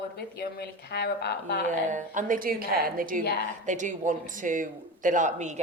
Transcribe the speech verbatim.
with you and really care about that. Yeah, and, and they do care, know, and they do yeah. they do want to. They like me